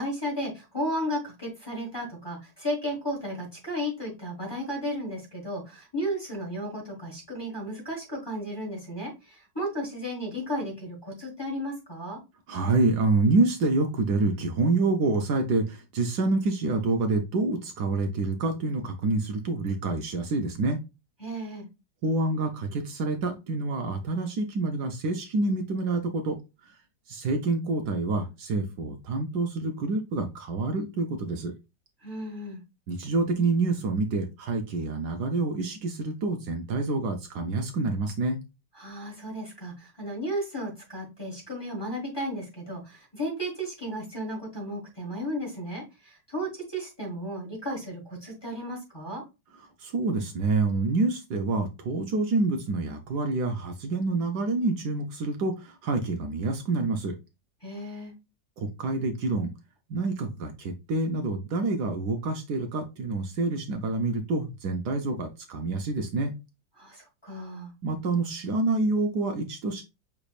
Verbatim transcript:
会社で法案が可決されたとか政権交代が近いといった話題が出るんですけど、ニュースの用語とか仕組みが難しく感じるんですね。もっと自然に理解できるコツってありますか？はい、あのニュースでよく出る基本用語を押さえて、実際の記事や動画でどう使われているかというのを確認すると理解しやすいですね。ええ。法案が可決されたというのは、新しい決まりが正式に認められたこと。政権交代は政府を担当するグループが変わるということです。うんうん。日常的にニュースを見て、背景や流れを意識すると全体像がつかみやすくなりますね。ああ、そうですか。あのニュースを使って仕組みを学びたいんですけど、前提知識が必要なことも多くて迷うんですね。統治システムを理解するコツってありますか？そうですね。あのニュースでは登場人物の役割や発言の流れに注目すると、背景が見えやすくなります。へえ。国会で議論、内閣が決定など、誰が動かしているかっていうのを整理しながら見ると、全体像がつかみやすいですね。あ、そっか。また、あの知らない用語は一度し